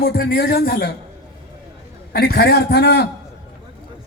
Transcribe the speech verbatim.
मोठं नियोजन झालं आणि खऱ्या अर्थानं